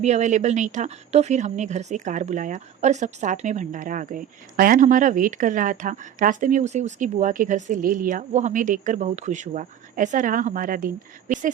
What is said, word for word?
भी अवेलेबल नहीं था, तो फिर हमने घर से कार बुलाया और सब साथ में भंडारा आ गए। अयान हमारा वेट कर रहा था। रास्ते में उसे उसकी बुआ के घर से ले लिया। वो हमें देखकर बहुत खुश हुआ। ऐसा रहा हमारा दिन। इससे